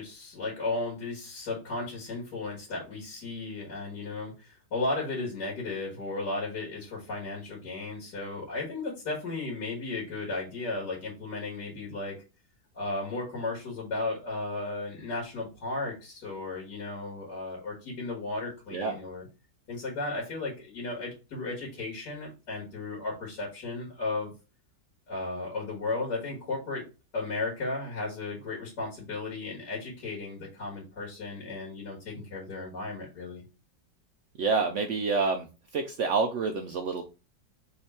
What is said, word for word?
There's like all this subconscious influence that we see, and you know, a lot of it is negative, or a lot of it is for financial gain. So I think that's definitely maybe a good idea, like implementing maybe like uh, more commercials about uh, national parks, or you know, uh, or keeping the water Yeah. clean, or things like that. I feel like you know, ed- through education and through our perception of uh, of the world. I think corporate America has a great responsibility in educating the common person and you know taking care of their environment. Really, Yeah, maybe um, fix the algorithms a little.